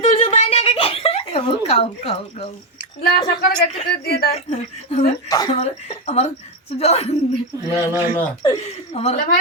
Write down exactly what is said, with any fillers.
তুলছো তাই না কাকে এমন খাও খাও খাও লা সকালে গেছে দিয়ে দাও আমার আমার সুজন না না না আমার